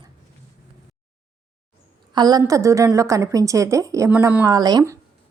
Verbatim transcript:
అల్లంత దూరంలో కనిపించేదే యమునమ్మ ఆలయం.